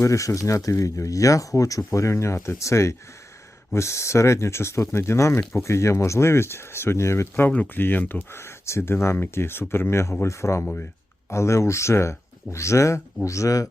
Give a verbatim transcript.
Вирішив зняти відео. Я хочу порівняти цей середньочастотний динамік, поки є можливість. Сьогодні я відправлю клієнту ці динаміки супер-мега вольфрамові. Але вже, вже, вже